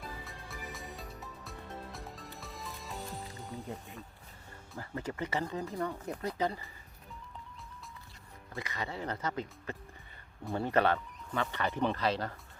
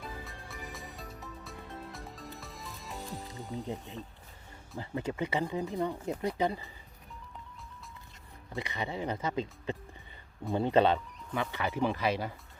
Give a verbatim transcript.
ลูกนี้ใหญ่ๆมามาเก็บด้วยกันเพื่อนพี่น้องเก็บด้วยกันเอาไปขายได้นะถ้าไปเหมือนตลาดมาขายที่เมืองไทยนะ